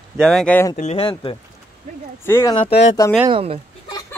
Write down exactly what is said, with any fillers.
Ya ven que ella es inteligente. Síganla ustedes también, hombre.